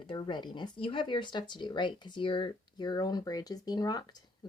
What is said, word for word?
their readiness. You have your stuff to do, right? Because your your own bridge is being rocked.